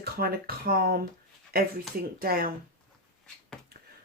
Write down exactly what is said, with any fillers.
kind of calm everything down.